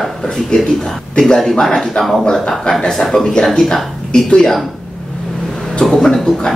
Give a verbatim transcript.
berpikir kita. Tinggal di mana kita mau meletakkan dasar pemikiran kita. Itu yang cukup menentukan.